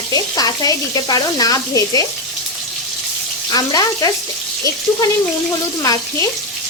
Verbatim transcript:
কাঁচাই দিতে পারো, না ভেজে। আমরা জাস্ট একটুখানি নুন হলুদ মাখিয়ে